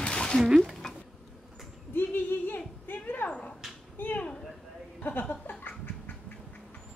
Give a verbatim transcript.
Mm. Det blir ju jättebra. Ja.